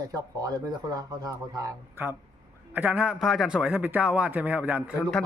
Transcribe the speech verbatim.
ชอบขออะไรไม่ได้เขาทางเขาทางครับอาจารย์ถ้าพระอาจารย์สมัยท่านเป็นเจ้าวาดใช่ไหมครับอาจารย์ท่าน